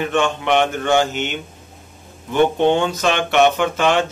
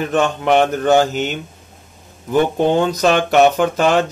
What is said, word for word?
रहमान रहीम। वो कौन सा काफर था